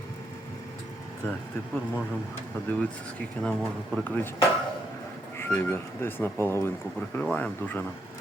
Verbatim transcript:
Так, тепер можемо подивитися, скільки нам може прикрити шибер. Десь на половинку прикриваємо, дуже нам